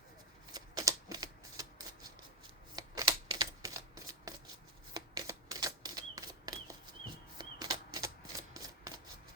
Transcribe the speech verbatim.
(no speech)